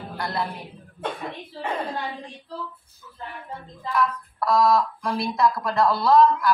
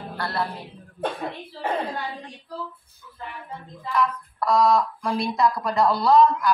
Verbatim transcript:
alamin. Kita uh, meminta kepada Allah